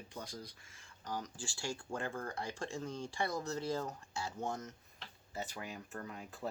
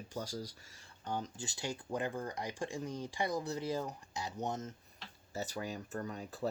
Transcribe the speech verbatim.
pluses. Um, just take whatever I put in the title of the video, add one. That's where I am for my collection.